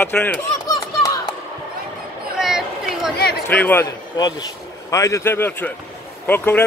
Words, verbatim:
A treniraš? Pre tri godine. Tri godine, odlično. Hajde tebe da čujem. Koliko vremena?